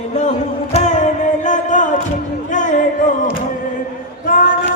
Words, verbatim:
लहू बहने लगा छिन गए गोहर